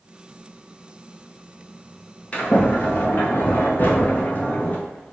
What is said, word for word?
(no speech)